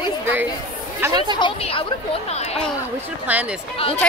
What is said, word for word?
These boots. I would have told me. I would have worn mine. Oh, we should have planned this. We'll take